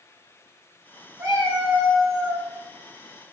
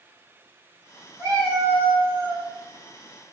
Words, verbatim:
(no speech)